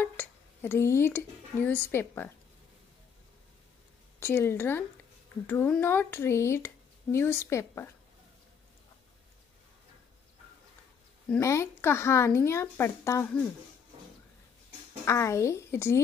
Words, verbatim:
not read newspaper. Children do not read newspaper. मैं कहानियाँ पढ़ता हूँ. I read